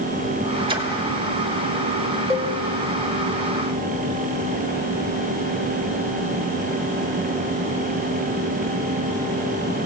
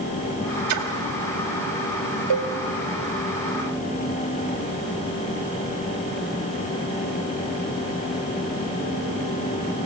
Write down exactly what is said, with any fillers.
(no speech)